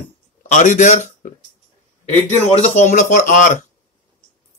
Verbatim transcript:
Are you there? Adrian, what is the formula for R?